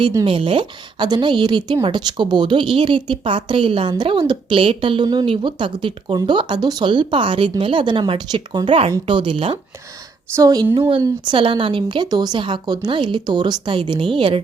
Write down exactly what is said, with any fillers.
ಇದ್ಮೇಲೆ ಅದನ್ನು ಈ ರೀತಿ ಮಡಚ್ಕೋಬೋದು. ಈ ರೀತಿ ಪಾತ್ರೆ ಇಲ್ಲ ಅಂದರೆ ಒಂದು ಪ್ಲೇಟಲ್ಲೂ ನೀವು ತೆಗೆದಿಟ್ಕೊಂಡು ಅದು ಸ್ವಲ್ಪ ಆರಿದ ಮೇಲೆ ಅದನ್ನು ಮಡಚಿಟ್ಕೊಂಡ್ರೆ ಅಂಟೋದಿಲ್ಲ. ಸೊ ಇನ್ನೂ ಒಂದು ಸಲ ನಾನು ನಿಮಗೆ ದೋಸೆ ಹಾಕೋದನ್ನ ಇಲ್ಲಿ ತೋರಿಸ್ತಾ ಇದ್ದೀನಿ. ಎರಡು